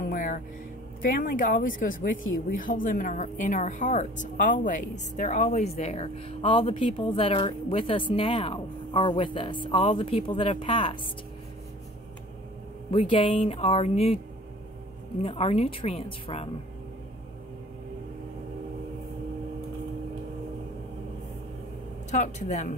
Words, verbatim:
where family always goes with you. We hold them in our in our hearts, always. They're always there. All the people that are with us now are with us. All the people that have passed. We gain our new our nutrients from. Talk to them.